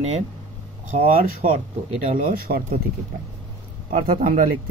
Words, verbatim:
হর শর্ত, এটা হলো শর্ত থেকে পাই, অর্থাৎ আমরা লিখতে